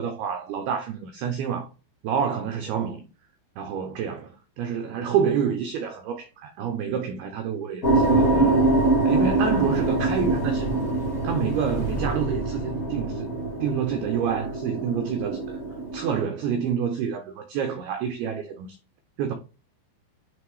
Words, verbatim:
的话，老大是那个三星嘛，老二可能是小米，然后这样，但是还是后面又有一系列很多品牌，然后每个品牌它都为，因为安卓是个开源的系统，它每个每家都可以自己定制定做自己的 U I， 自己定做自己的策略，自己定做自己的比如说接口呀、A P I 这些东西，就等。